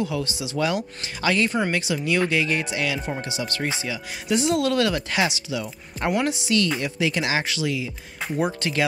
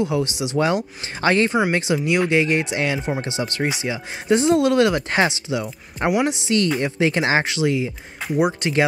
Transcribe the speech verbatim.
hosts as well. I gave her a mix of Neodagates and Formica subspeciea. This is a little bit of a test though. I want to see if they can actually work together